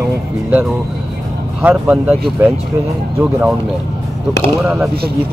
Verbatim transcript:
हूँ, फील्डर हो, हर बंदा जो बेंच पे है, जो ग्राउंड में है, तो ओवरऑल अभी तक ये